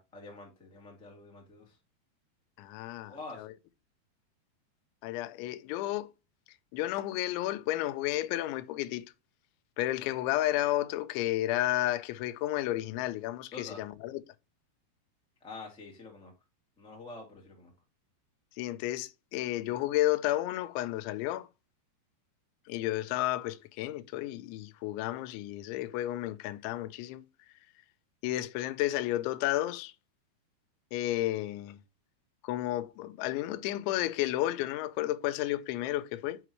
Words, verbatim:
A diamante, diamante algo, diamante dos. Ah, wow. Allá, eh, yo, yo no jugué LOL, bueno, jugué pero muy poquitito. Pero el que jugaba era otro que era, que fue como el original, digamos, que Dota. Se llamaba Dota. Ah, sí, sí lo conozco. No lo he jugado, pero sí lo conozco. Sí, entonces eh, yo jugué Dota uno cuando salió. Y yo estaba pues pequeño y todo, y, y jugamos, y ese juego me encantaba muchísimo. Y después entonces salió Dota dos. Eh, como al mismo tiempo de que LOL, yo no me acuerdo cuál salió primero, ¿qué fue?